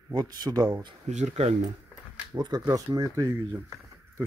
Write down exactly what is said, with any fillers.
вот сюда вот, зеркально. Вот как раз мы это и видим.